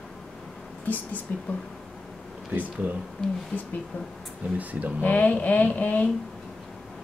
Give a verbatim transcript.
This this paper. Paper. Mm, this paper. Let me see the mark. A A A.